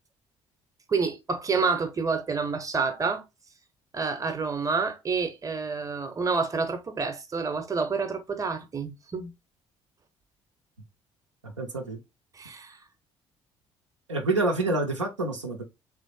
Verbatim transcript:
Quindi ho chiamato più volte l'ambasciata eh, a Roma e eh, una volta era troppo presto, la volta dopo era troppo tardi. Ah, pensate. E quindi alla fine l'avete fatto o non sono per...